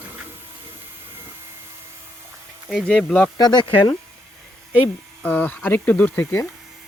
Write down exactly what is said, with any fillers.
এই যে ব্লকটা দেখেন, এই আরেকটু দূর থেকে